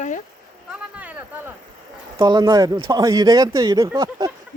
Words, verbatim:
आहे तला नाही तला तला नाही हिँडेका नि त्यो हिँडेको